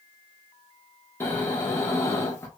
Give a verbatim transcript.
(no speech)